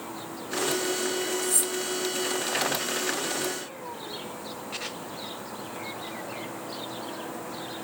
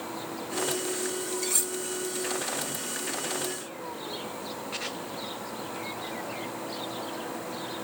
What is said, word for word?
(no speech)